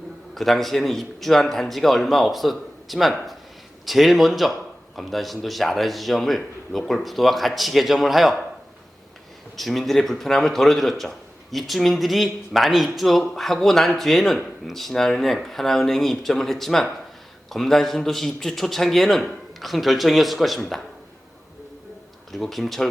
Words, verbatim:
그 당시에는 입주한 단지가 얼마 없었지만 제일 먼저 검단 신도시 아라지점을 로컬푸드와 같이 개점을 하여 주민들의 불편함을 덜어드렸죠. 입주민들이 많이 입주하고 난 뒤에는 신한은행, 하나은행이 입점을 했지만 검단 신도시 입주 초창기에는 큰 결정이었을 것입니다. 그리고 김철